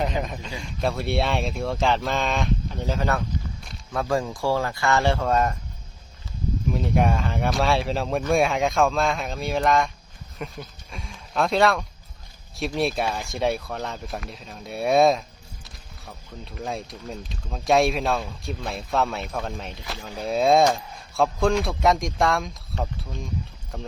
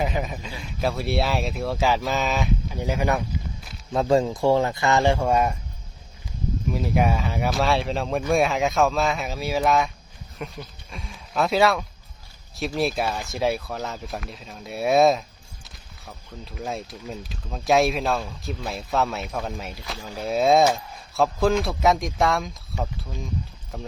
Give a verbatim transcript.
กับพอดีอ้ายก็ถือโอกาสมาอันนี้เลยพี่น้องมาเบิ่งโครงหลังคาเลยเพราะว่ามื้อนี้ก็หากะมาพี่น้องมืดๆหากะเข้ามาหากะมีเวลาเอาพี่น้องคลิปนี้ก็สิได้ขอลาไปก่อนเด้อพี่น้องเด้อขอบคุณทุกไลค์ทุกเมนทุกกำลังใจพี่น้องคลิปใหม่ฟ้าใหม่พอกันใหม่เด้อพี่น้องเด้อขอบคุณทุกการติดตามขอบคุณ